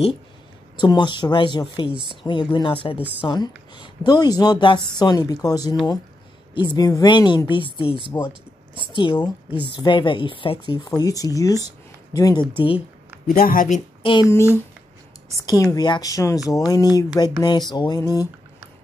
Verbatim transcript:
to moisturize your face when you're going outside the sun. Though it's not that sunny because, you know, it's been raining these days, but still it's very very effective for you to use during the day without having any skin reactions or any redness or any